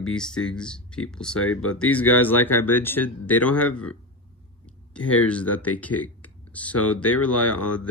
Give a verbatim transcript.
beast things people say, but these guys, like I mentioned, they don't have hairs that they kick, so they rely on